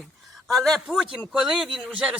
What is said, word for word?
Але потім, коли він вже